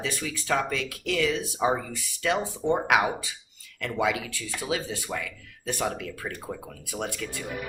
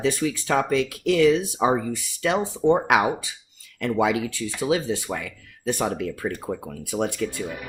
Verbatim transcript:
This week's topic is, are you stealth or out, and why do you choose to live this way? This ought to be a pretty quick one, so let's get to it.